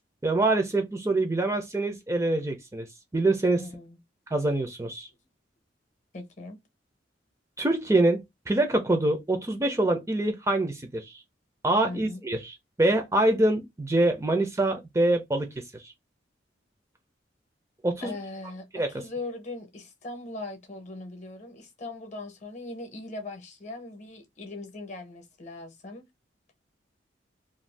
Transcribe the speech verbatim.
Ve maalesef bu soruyu bilemezseniz eleneceksiniz. Bilirseniz Hmm, kazanıyorsunuz. peki. Türkiye'nin plaka kodu otuz beş olan ili hangisidir? Hı A. hı. İzmir, B. Aydın, C. Manisa, D. Balıkesir. otuz Ee, plakası. otuz dördün İstanbul'a ait olduğunu biliyorum. İstanbul'dan sonra yine İ ile başlayan bir ilimizin gelmesi lazım.